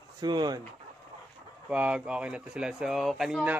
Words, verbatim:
soon. Pag okay na to sila. So, kanina